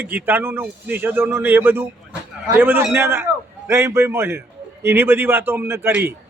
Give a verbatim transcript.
ગીતાનું ને ઉપનિષદોનું ને એ બધું એ બધું જ્ઞાન રહીમભાઈમાં છે. એની બધી વાતો અમને કરી.